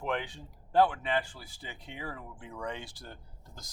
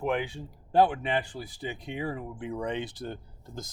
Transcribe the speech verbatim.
equation, that would naturally stick here and it would be raised to, to the